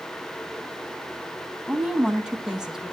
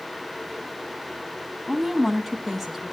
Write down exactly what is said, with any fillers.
Only in one or two places with